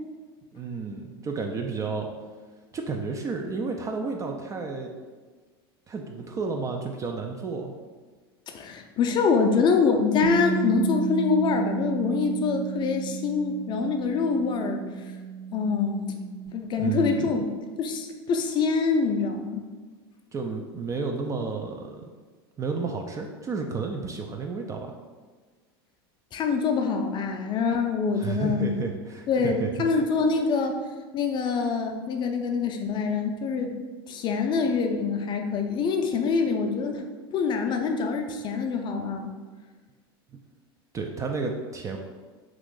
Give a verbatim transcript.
嗯，就感觉比较，就感觉是因为它的味道太太独特了吗？就比较难做。不是，我觉得我们家可能做不出那个味儿吧，就是容易做的特别腥，然后那个肉味儿，嗯，感觉特别嗯，重，不不鲜，你知道吗？就没有那么没有那么好吃，就是可能你不喜欢那个味道吧。他们做不好吧？然后我觉得，对，他们做那个那个那个那个那个什么来着，就是甜的月饼还可以，因为甜的月饼我觉得它不难嘛，它只要是甜的就好了。对，它那个甜，